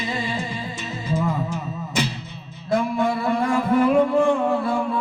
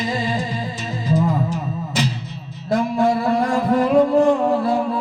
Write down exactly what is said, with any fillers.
ડમરના ફૂલમાં